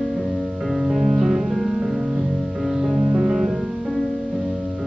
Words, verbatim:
(no speech)